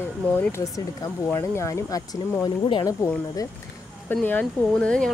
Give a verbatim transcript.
മോന് ഡ്രസ്സ് എടുക്കാൻ പോവാണ്. ഞാനും അച്ഛനും മോനും കൂടിയാണ് പോകുന്നത്. അപ്പം ഞാൻ പോകുന്നത് ഞങ്ങൾ